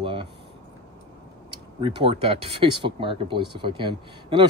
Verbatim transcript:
Uh, report that to Facebook Marketplace if I can. And I've